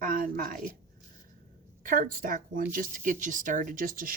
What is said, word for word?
on my cardstock one just to get you started, just to show